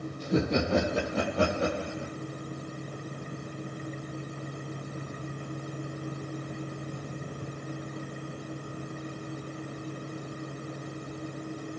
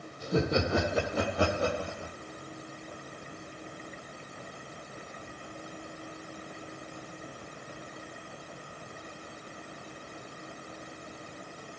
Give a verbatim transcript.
(no speech)